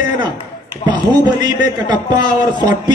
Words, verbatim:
बाहुबली में कटप्पा और सौटी